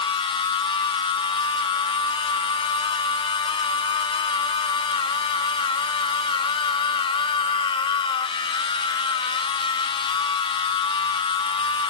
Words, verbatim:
(no speech)